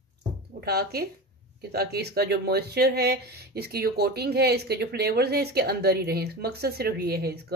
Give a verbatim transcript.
उठा के कि ताकि इसका जो मॉइस्चर है, इसकी जो कोटिंग है, इसके जो फ्लेवर्स हैं इसके अंदर ही रहें। मकसद सिर्फ ये है इसका।